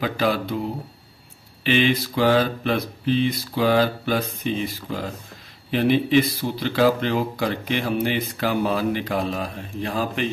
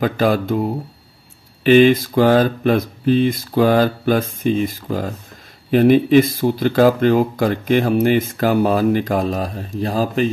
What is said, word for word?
बटा दो ए square plus B square plus सी square, यानी इस सूत्र का प्रयोग करके हमने इसका मान निकाला है। यहाँ पे